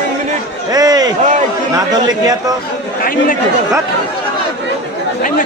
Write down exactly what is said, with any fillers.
এই না ধরলে কি এত টাইম নাকি